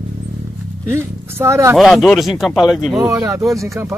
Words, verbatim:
E Sara... Moradores em Campo Alegre de Lourdes. Moradores em Campo